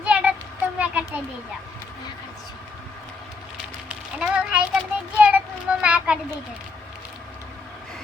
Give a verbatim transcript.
जेड़ा तुम मैं कट दे जा मैं कर दे एना हाई कर दे जेड़ा तुम मैं कट दे जा